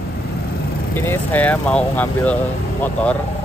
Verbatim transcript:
Ini saya mau ngambil motor